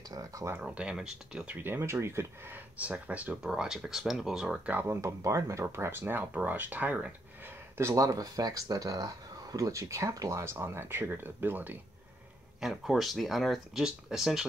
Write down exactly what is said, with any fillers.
uh, collateral damage to deal three damage, or you could sacrifice to a Barrage of Expendables or a Goblin Bombardment, or perhaps now Barrage Tyrant. There's a lot of effects that uh, would let you capitalize on that triggered ability. And of course, the Unearth just essentially